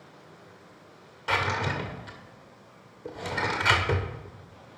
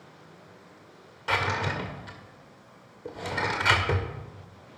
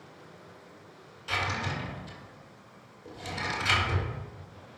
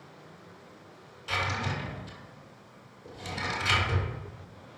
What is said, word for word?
(no speech)